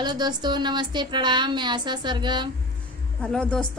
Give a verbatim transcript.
Hello दोस्तों, नमस्ते, प्रणाम। मैं आशा सरगम। हेलो दोस्तों।